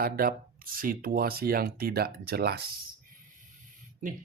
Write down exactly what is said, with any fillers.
terhadap situasi yang tidak jelas. Nih,